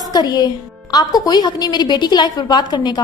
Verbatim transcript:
करिए, आपको कोई हक नहीं मेरी बेटी की लाइफ बर्बाद करने का।